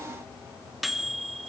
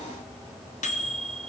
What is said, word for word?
(no speech)